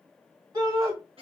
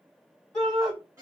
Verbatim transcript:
(no speech)